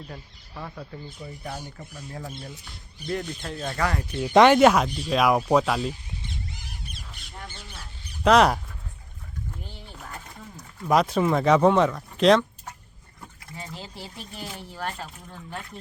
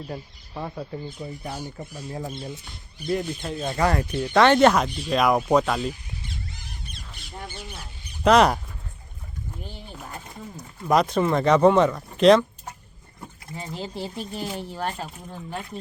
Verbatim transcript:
પાછા તમે કોઈ કે આની કપડા મેલા મેલા બે દી થઈ ગયા ઘાય થી તાય દે હાથ દી આવો પોતાલી તા બાથરૂમ માં ગાભો મારવા કેમ